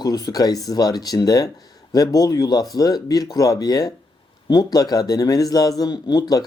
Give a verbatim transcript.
kurusu kayısı var içinde ve bol yulaflı bir kurabiye mutlaka denemeniz lazım. Mutlaka